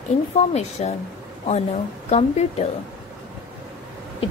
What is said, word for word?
information on a computer.